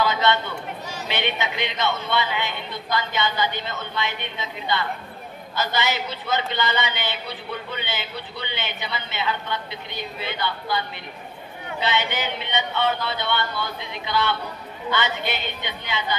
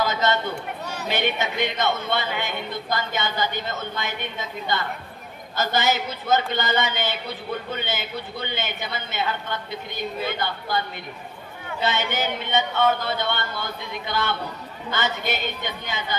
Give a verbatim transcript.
मेरी तकरीर का उन्वान है हिंदुस्तान की आज़ादी में उलमाए दीन का किरदार। अज़ाए कुछ वर्क लाला ने, कुछ बुलबुल ने, कुछ गुल ने, चमन में हर तरफ बिखरी हुए दास्तान मेरी। कायदे मिल्लत और नौजवान मौजूद इकराम, आज के इस जश्न